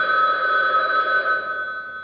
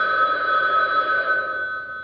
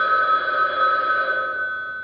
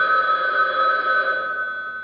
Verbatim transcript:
(no speech)